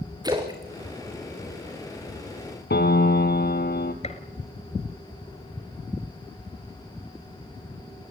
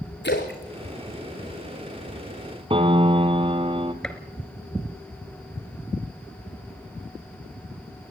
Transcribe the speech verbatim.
(no speech)